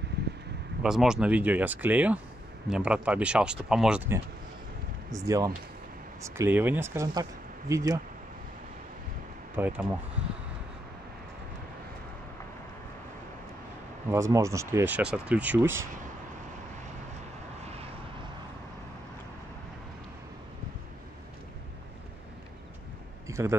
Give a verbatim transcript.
Возможно, видео я склею. Мне брат пообещал, что поможет мне с делом склеивания, скажем так, видео. Поэтому возможно, что я сейчас отключусь. И когда